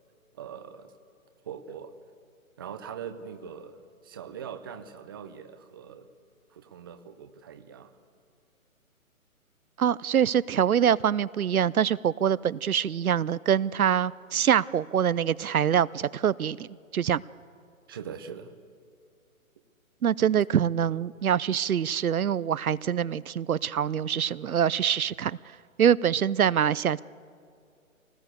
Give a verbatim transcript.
呃火锅，然后它的那个小料蘸的小料也和普通的火锅不太一样。哦，所以是调味料方面不一样，但是火锅的本质是一样的，跟它下火锅的那个材料比较特别一点，就这样。是的，是的。那真的可能要去试一试了，因为我还真的没听过潮牛是什么，我要去试试看。因为本身在马来西亚